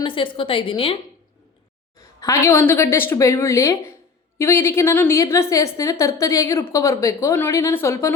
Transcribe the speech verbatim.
ಸೇರಿಸ್ಕೊತಾ ಇದ್ದೀನಿ. ಹಾಗೆ ಒಂದು ಗಡ್ಡೆಷ್ಟು ಬೆಳ್ಳುಳ್ಳಿ. ಇವಾಗ ಇದಕ್ಕೆ ನಾನು ನೀರನ್ನ ಸೇರಿಸ್ತೇನೆ, ತರ್ತರಿಯಾಗಿ ರುಬ್ಕೊ ಬರಬೇಕು. ನೋಡಿ ನಾನು ಸ್ವಲ್ಪ